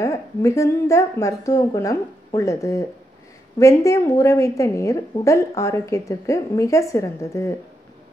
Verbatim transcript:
மிகுந்த மருத்துவ குணம் உள்ளது. வெந்தயம் ஊற வைத்த நீர் உடல் ஆரோக்கியத்திற்கு மிக சிறந்தது.